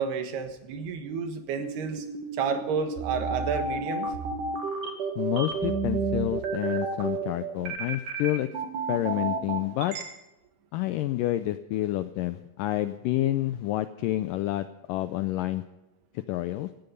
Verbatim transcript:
observations. Do you use pencils, charcoals, or other mediums? Mostly pencils and some charcoal. I'm still experimenting, but I enjoy the feel of them. I've been watching a lot of online tutorials.